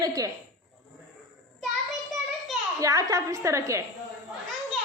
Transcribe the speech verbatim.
ಯಾಕೆ ಯಾವ ಚಾಪೀಸ್ ತರಕ್ಕೆ